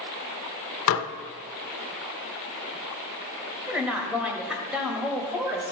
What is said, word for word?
We're not going to cut down the whole forest.